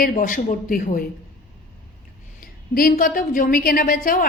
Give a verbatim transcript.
এর বশবর্তী হয়ে। দিন কতক জমি কেনা বেচাও